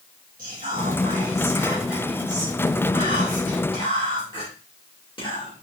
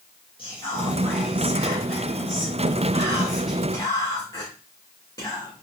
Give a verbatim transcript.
It always happens after dark. Go.